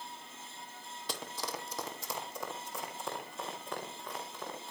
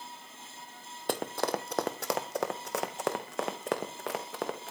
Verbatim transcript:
(no speech)